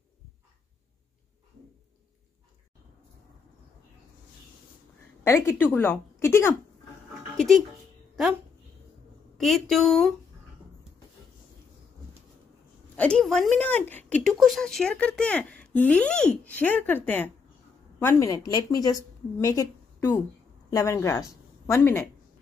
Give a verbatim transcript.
पहले किट्टू को बुलाओ। किटी कम, किटी कम, किट्टू। अरे वन मिनट, किट्टू को साथ शेयर करते हैं, लिली शेयर करते हैं। One minute, let me just make it to lemon grass. One minute.